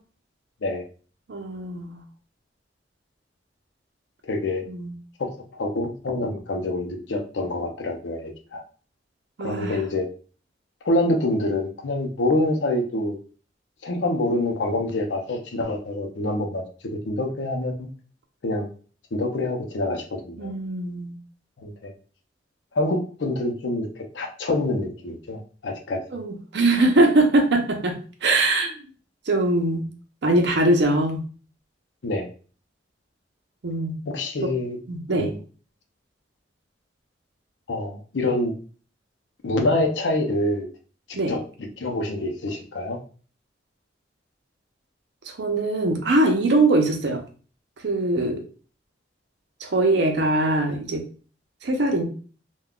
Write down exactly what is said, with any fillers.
네, 아, 되게 음, 섭섭하고 서운한 감정을 느꼈던 것 같더라고요, 애기가. 그런데 아, 이제 폴란드 분들은 그냥 모르는 사이도 생판 모르는 관광지에 가서 지나가다가 눈 한번 마주치고 진더브레 하면 그냥 진더브레 하고 지나가시거든요. 음, 근데 한국 분들은 좀 이렇게 닫혀 있는 느낌이죠, 아직까지. 좀, 좀 많이 다르죠. 네. 음, 또, 혹시 네. 그, 어, 이런 문화의 차이를 네. 직접 느껴보신 게 있으실까요? 저는, 아, 이런 거 있었어요. 그, 저희 애가 이제 세 살인데,